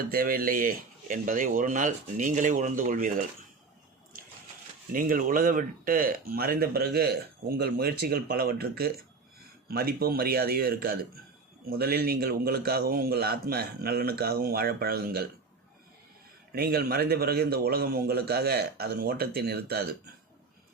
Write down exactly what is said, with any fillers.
தேவையில்லையே என்பதை ஒரு நாள் நீங்களே உணர்ந்து கொள்வீர்கள். நீங்கள் உலக விட்டு மறைந்த பிறகு உங்கள் முயற்சிகள் பலவற்றுக்கு மதிப்போ மரியாதையோ இருக்காது. முதலில் நீங்கள் உங்களுக்காகவும் உங்கள் ஆத்ம நலனுக்காகவும் வாழ பழகுங்கள். நீங்கள் மறைந்த பிறகு இந்த உலகம் உங்களுக்காக அதன் ஓட்டத்தை நிறுத்தாது.